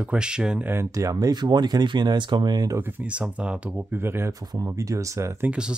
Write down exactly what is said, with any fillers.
question. And yeah, maybe if you want, you can leave me a nice comment or give me some thumbs up. That would be very helpful for my videos. Uh, thank you so